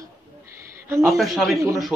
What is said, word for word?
আপনার স্বামীর কোনো